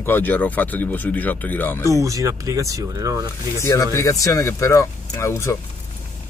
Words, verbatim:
Oggi ero fatto tipo sui diciotto chilometri. Tu usi un'applicazione, no? Un'applicazione... Sì, è un'applicazione che però la uso